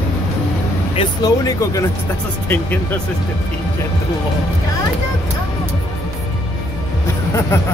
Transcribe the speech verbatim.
Es lo único que nos está sosteniendo es este pinche tubo. ¡Cállate!